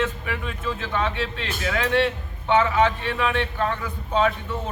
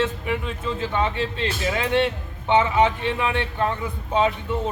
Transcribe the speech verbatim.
ਇਸ ਪਿੰਡ ਵਿੱਚੋਂ ਜਿਤਾ ਕੇ ਭੇਜ ਰਹੇ ਨੇ, ਪਰ ਅੱਜ ਇਹਨਾਂ ਨੇ ਕਾਂਗਰਸ ਪਾਰਟੀ ਤੋਂ